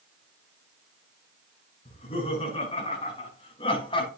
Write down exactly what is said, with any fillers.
(no speech)